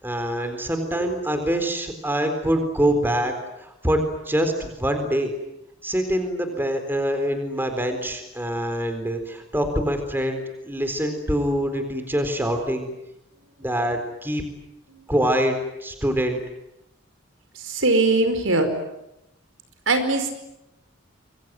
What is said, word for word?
And sometimes I wish I could go back for just one day, sit in the be- uh, in my bench and uh, talk to my friend, listen to the teacher shouting that keep quiet student. Same here. I miss